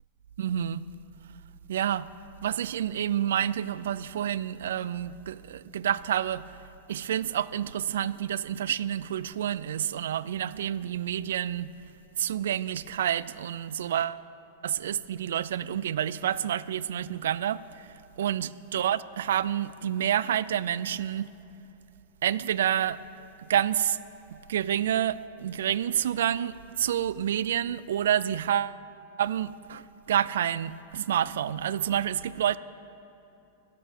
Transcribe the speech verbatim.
Mhm. Ja, was ich in, eben meinte, was ich vorhin ähm, ge gedacht habe, ich finde es auch interessant, wie das in verschiedenen Kulturen ist und auch je nachdem, wie Medienzugänglichkeit und sowas ist, wie die Leute damit umgehen. Weil ich war zum Beispiel jetzt neulich in Uganda und dort haben die Mehrheit der Menschen entweder ganz geringe, geringen Zugang zu Medien oder sie haben gar kein Smartphone. Also zum Beispiel, es gibt Leute,